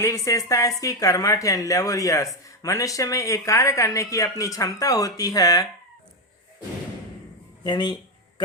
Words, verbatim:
अगली विशेषता है इसकी कर्मठ एंड लेबोरियस। मनुष्य में एक कार्य करने की अपनी क्षमता होती है, यानी